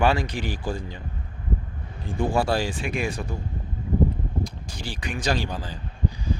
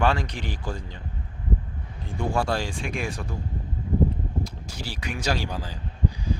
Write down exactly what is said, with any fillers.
많은 길이 있거든요. 이 노가다의 세계에서도 길이 굉장히 많아요.